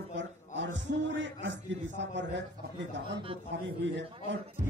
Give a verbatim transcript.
पर और सूर्य अस्त की दिशा पर है, अपने दामन को थामी हुई है और